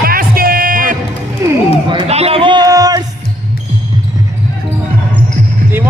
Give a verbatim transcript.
Basket! Dalawars! Team